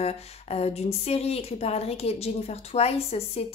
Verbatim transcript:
euh, d'une série écrite par Aldrich et Jennifer Twise. C'est